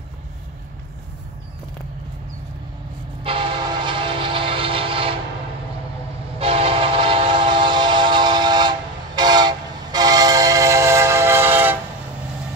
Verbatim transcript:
(no speech)